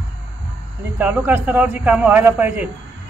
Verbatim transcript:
आणि तालुका स्तरावर जी कामं व्हायला पाहिजेत